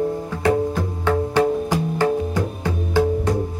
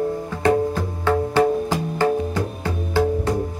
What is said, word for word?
(no speech)